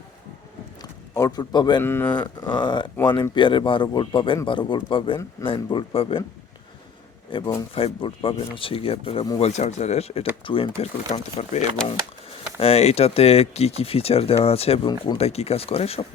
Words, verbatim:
Output পাবেন one এম্পিয়ারের বারো volt পাবেন বারো ভোল্ট পাবেন নাইন ভোল্ট পাবেন এবং ফাইভ ভোল্ট পাবেন হচ্ছে গিয়ে আপনারা মোবাইল চার্জারের। এটা টু এম্পিয়ার করে টানতে পারবে এবং এটাতে কি কি ফিচার দেওয়া আছে এবং কোনটায় কী কাজ করে সব